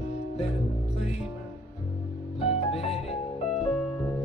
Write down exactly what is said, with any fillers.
that played with me.